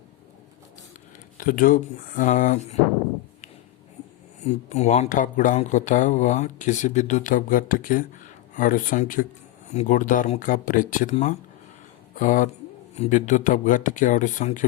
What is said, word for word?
तो जो वन ठाप गुणांक होता है वह किसी विद्युत अपघट्ट के अणुसंख्यक गुणधर्म का प्रेक्षित मान और विद्युत अपघट्ट के अणुसंख्यक